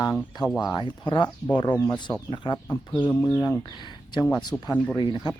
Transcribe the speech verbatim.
ถวายพระบรมศพนะครับอำเภอเมืองจังหวัดสุพรรณบุรีนะครับ